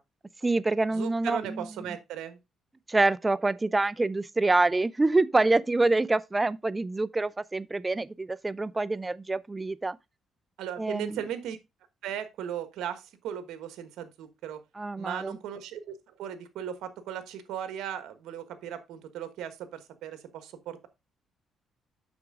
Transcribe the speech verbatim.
Sì, perché non non Zucchero ho ne posso mhmm, mettere? certo a quantità anche industriali. Il palliativo del caffè, un po' di zucchero fa sempre bene, che ti dà sempre un po' di energia pulita. Allora, Ehm tendenzialmente il caffè, quello classico, lo bevo senza zucchero, Ah, ma non male. conoscendo il sapore di quello fatto con la cicoria, volevo capire appunto te l'ho chiesto per sapere se posso porta